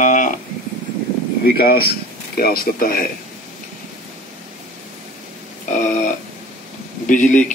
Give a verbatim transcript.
विकास की आवश्यकता है। बिजली